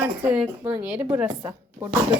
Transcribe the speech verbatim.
Artık bunun yeri burası. Burada dur.